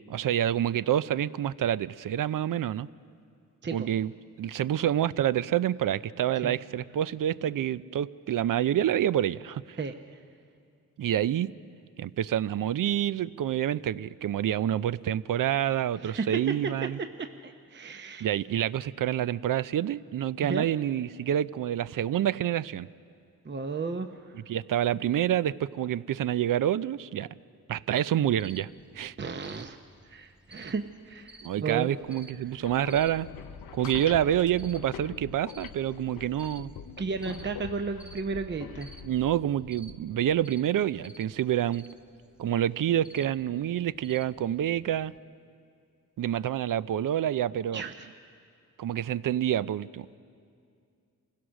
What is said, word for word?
O sea, ya como que todos sabían como hasta la tercera más o menos, ¿no? Sí, Como po. que se puso de moda hasta la tercera temporada, que estaba la Sí, extra Expósito esta que to- la mayoría la veía por ella. sí. Y de ahí empezaron a morir, como obviamente que, que moría uno por temporada, otros se iban. Y, ahí- y la cosa es que ahora en la temporada siete no queda ¿Ya? nadie ni siquiera como de la segunda generación. Oh. Porque ya estaba la primera, después como que empiezan a llegar otros, ya. Hasta esos murieron ya. Hoy cada vez Oh. como que se puso más rara. Como que yo la veo ya como para saber qué pasa, pero como que no. Que ya no encaja con lo primero que viste. No, como que veía lo primero y al principio eran como loquitos que eran humildes, que llegaban con beca, le mataban a la polola ya, pero como que se entendía por último.